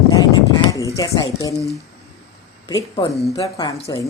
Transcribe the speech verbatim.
ได้นะคะหรือจะใส่เป็นพริกป่นเพื่อความสวย